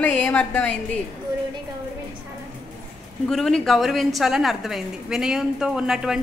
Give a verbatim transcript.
ఏమర్థమైంది? గురువుని గౌరవించాలని అర్థమైంది. వినయంతో ఉన్నటువంటి